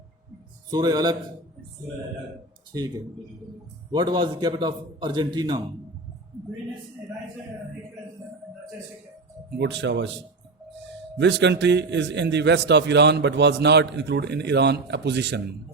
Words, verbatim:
सूरह अलग, ठीक है। What was the capital of Argentina? Good, शाबाश। Which country is in the west of Iran but was not included in Iran opposition?